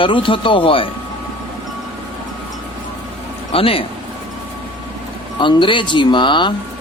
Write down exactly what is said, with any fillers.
શરૂ થતો હોય અને અંગ્રેજીમાં